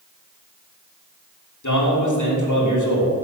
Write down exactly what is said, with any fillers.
Donald was then twelve years old.